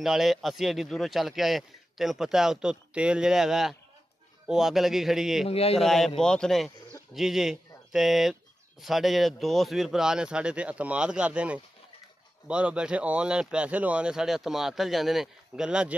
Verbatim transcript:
नाले असी एडी दूरों चल के आए, तेन पता है तो तेल जिहड़ा हैगा वो अग लगी खड़ी है, किराए बहुत ने जी जी। ते साडे जिहड़े दोस्त वीर भरा ने साडे ते एतमाद करदे ने, बाहरों बैठे ऑनलाइन पैसे लवाने साडे एतमाद तल जांदे ने, गल्लां